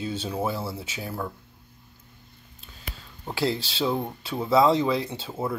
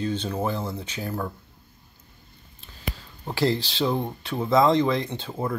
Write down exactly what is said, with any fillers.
use an oil in the chamber. Okay, so to evaluate and to order